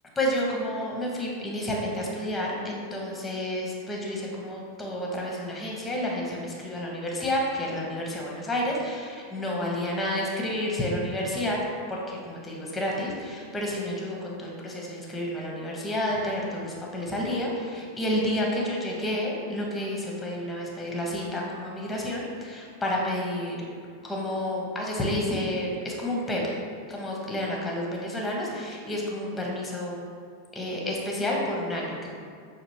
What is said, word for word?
Pues yo como me fui inicialmente a estudiar, entonces, pues yo hice como todo a través de una agencia y la agencia me escribió a la universidad, que era la Universidad de Buenos Aires. No valía nada inscribirse a la universidad porque, como te digo, es gratis, pero sí me ayudó con todo el proceso de inscribirme a la universidad, de tener todos los papeles al día. Y el día que yo llegué, lo que hice fue de una vez pedir la cita como a migración para pedir como, allá se le dice, es como un P E P, como le dan acá a los venezolanos, y es como un permiso eh, especial por un año.